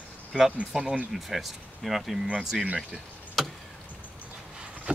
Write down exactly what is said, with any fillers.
Platten von unten fest, je nachdem wie man es sehen möchte.